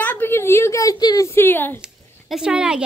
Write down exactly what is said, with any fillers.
Because you guys didn't see us. Let's try that again.